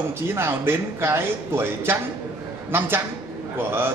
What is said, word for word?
Đồng chí nào đến cái tuổi chẵn, năm chẵn của